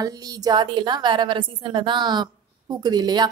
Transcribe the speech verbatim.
மல்லி ஜாதி எல்லாம் வேற வேற சீசன்ல தான் பூக்குது இல்லையா.